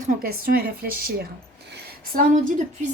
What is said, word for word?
en question et réfléchir. Cela nous dit de puiser